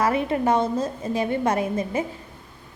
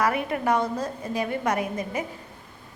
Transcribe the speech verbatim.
മാറിയിട്ടുണ്ടാവുമെന്ന് നെവിൻ പറയുന്നുണ്ട്.